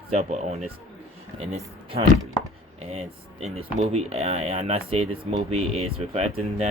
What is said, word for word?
double on this in this country. And in this movie, I, I'm not saying this movie is reflecting that.